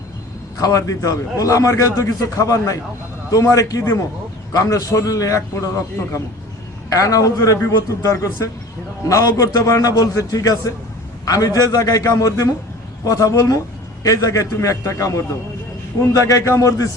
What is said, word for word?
খাবার দিতে হবে। বলে আমার কাছে তো কিছু খাবার নাই, তোমারে কি দিব? আমরা শরীরে এক ফোঁটা রক্ত খামো। এনা হুজুরে বিপদ উদ্ধার করছে, নাও করতে পারে না, বলছে ঠিক আছে আমি যে জায়গায় কামড় দিব কথা বলবো, এই জায়গায় তুমি একটা কামড় দাও। কোন জায়গায় কামড় দিচ্ছে